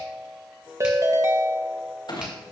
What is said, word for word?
(no speech)